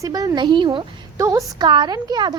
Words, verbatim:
possible नहीं हो तो उस कारण के आधार